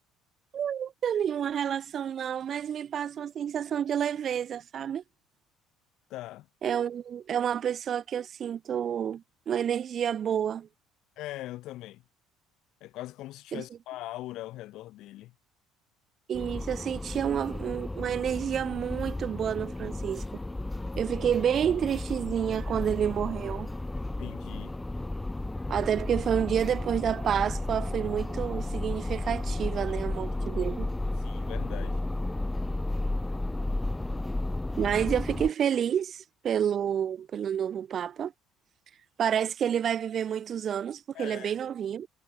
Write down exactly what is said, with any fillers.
Não tenho nenhuma relação, não, mas me passa uma sensação de leveza, sabe? Tá. É, um, é uma pessoa que eu sinto uma energia boa. É, eu também. É quase como se Eu tivesse uma aura ao redor dele. Isso, eu sentia uma, um- uma energia muito boa no Francisco. Eu fiquei bem tristezinha quando ele morreu. Entendi. Até porque foi um dia depois da Páscoa, foi muito significativa, né, a morte dele. Sim, verdade. Mas eu fiquei feliz pelo, pelo novo Papa. Parece que ele vai viver muitos anos, porque ele é bem novinho.